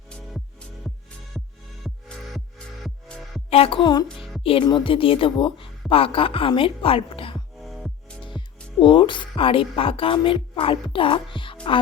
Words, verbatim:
এখন এর মধ্যে দিয়ে দেবো পাকা আমের পাল্পটা। ওটস আর এই পাকা আমের পাল্পটা